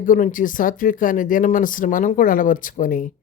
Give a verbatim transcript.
దగ్గర నుంచి సాత్వికాన్ని, దీన మనసును మనం కూడా అలవర్చుకొని